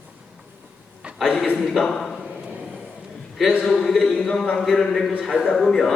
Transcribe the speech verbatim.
아시겠습니까? 그래서 우리가 인간관계를 맺고 살다 보면